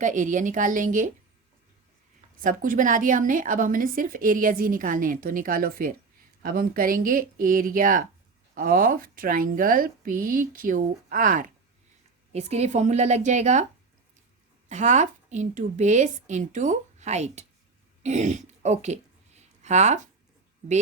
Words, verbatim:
का एरिया निकाल लेंगे। सब कुछ बना दिया हमने, अब हमने सिर्फ एरियाज ही निकालने हैं, तो निकालो फिर। अब हम करेंगे area of triangle P Q R. इसके लिए फॉर्मूला लग जाएगा half into base into height. Okay, half